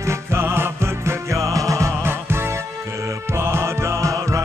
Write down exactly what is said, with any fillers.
ketika bekerja kepada